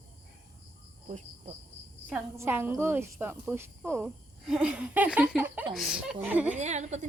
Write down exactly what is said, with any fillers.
പുഷ്പം ശംഖുപുഷ്പം പുഷ്പോ